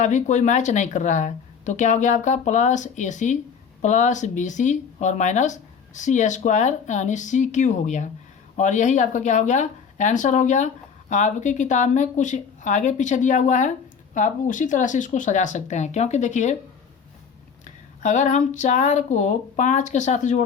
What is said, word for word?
अभी कोई मैच नहीं कर रहा है, तो क्या हो गया आपका प्लस ए सी प्लस बी सी और माइनस सी स्क्वायर यानी सी क्यू हो गया। और यही आपका क्या हो गया आंसर हो गया। आपकी किताब में कुछ आगे पीछे दिया हुआ है, आप उसी तरह से इसको सजा सकते हैं, क्योंकि देखिए अगर हम चार को पाँच के साथ जोड़